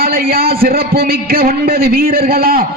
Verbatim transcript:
சிறப்பு மிக்க ஒன்பது வீரர்களா